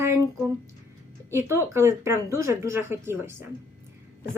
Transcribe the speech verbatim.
І то, коли прям дуже-дуже хотілося.